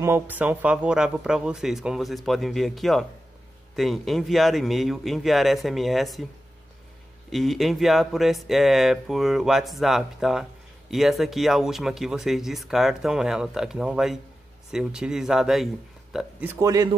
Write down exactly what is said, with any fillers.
uma opção favorável para vocês. Como vocês podem ver aqui, ó, tem enviar e-mail, enviar S M S e enviar por, é, por WhatsApp, tá? E essa aqui, a última aqui, vocês descartam ela, tá? Que não vai ser utilizada aí. Tá? Escolhendo